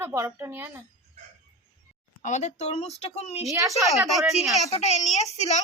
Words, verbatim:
বরফটা নিয়ে না, আমাদের তরমুজটা খুব মিষ্টি, তাই চিনি এতটা নিয়ে এসেছিলাম।